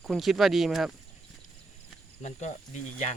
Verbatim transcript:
คุณคิดว่าดีไหมครับมันก็ดีอีกอย่าง